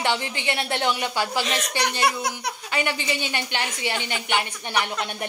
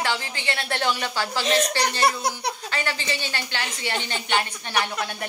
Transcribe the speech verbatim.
daw, bibigyan ng dalawang lapad. Pag na-spell niya yung, ay nabigyan niya yung nine planets, sige, ano nine planets, nanalo ka ng dalawang